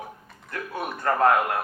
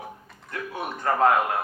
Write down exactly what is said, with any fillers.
de ultraviolet.